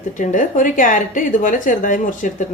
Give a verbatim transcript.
എടുത്തിട്ടുണ്ട്. ഒരു ക്യാരറ്റ് ഇതുപോലെ ചെറുതായി മുറിച്ചെടുത്തിട്ടുണ്ട്.